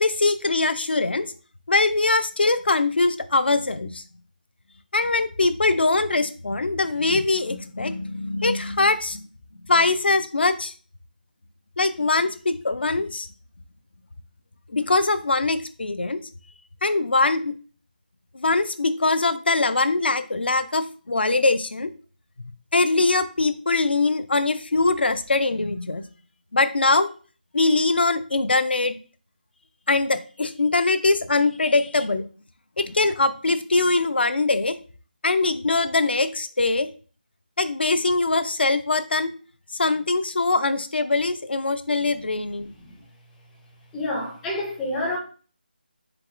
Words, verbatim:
we seek reassurance while we are still confused ourselves. And when people don't respond the way we expect, it hurts twice as much. Like once, bec- once because of one experience, and one once because of the la- one lack, lack of validation. Earlier, people lean on a few trusted individuals, but now we lean on internet, and the internet is unpredictable. It can uplift you in one day and ignore the next day, like basing your self worth on something so unstable is emotionally draining. Yeah, and the fear of